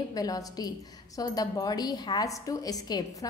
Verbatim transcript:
velocity. So the body has to escape from